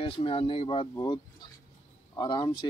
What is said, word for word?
इसमें आने के बाद बहुत आराम से